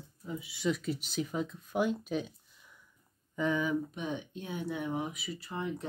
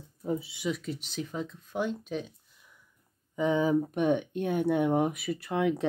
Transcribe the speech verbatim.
I was just going to see if I could find it. Um, but yeah, no, I should try and get